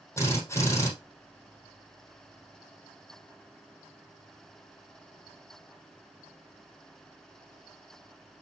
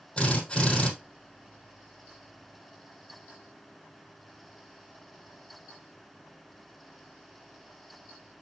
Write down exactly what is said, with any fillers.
(no speech)